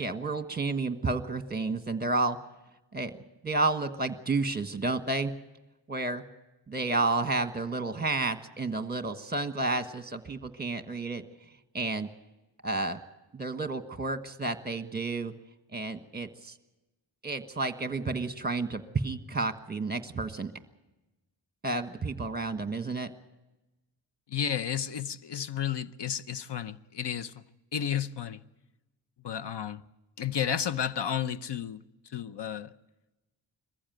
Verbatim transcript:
Yeah, world champion poker things, and they're all eh, they all look like douches, don't they? Where they all have their little hats and the little sunglasses so people can't read it, and uh, their little quirks that they do, and it's it's like everybody's trying to peacock the next person of the people around them, isn't it? Yeah, it's it's it's really it's it's funny. It is fu- it is funny. But um yeah, that's about the only two two uh